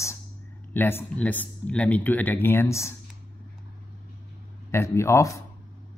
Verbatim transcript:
let's let's let me do it again. Let's be off.